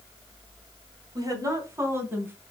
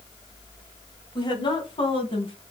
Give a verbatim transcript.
We had not followed them